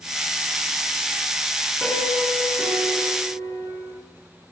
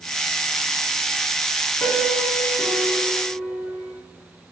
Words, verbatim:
(no speech)